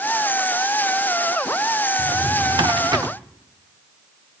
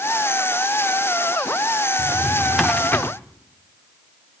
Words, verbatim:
(no speech)